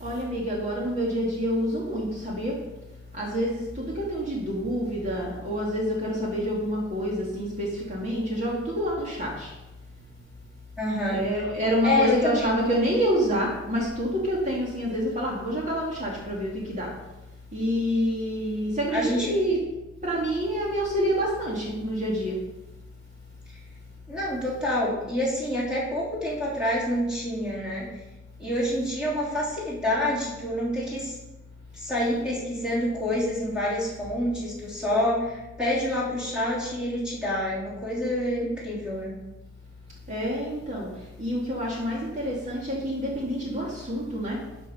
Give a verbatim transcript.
Olha, amiga, agora no meu dia a dia eu uso muito, sabia? Às vezes, tudo que eu tenho de dúvida, ou às vezes eu quero saber de alguma coisa, assim, especificamente, eu jogo tudo lá no chat. Aham. É, era uma É, coisa eu que eu achava também. que eu nem ia usar, mas tudo que eu tenho, assim, às vezes eu falo, ah, vou jogar lá no chat pra ver o que que dá. E você A acredita gente. que, pra mim, me auxilia bastante no dia a dia. Não, total. E assim, até pouco tempo atrás não tinha, né? E hoje em dia é uma facilidade tu não ter que s- sair pesquisando coisas em várias fontes, tu só pede lá pro chat e ele te dá. É uma coisa incrível, né? É, então. E o que eu acho mais interessante é que, independente do assunto, né?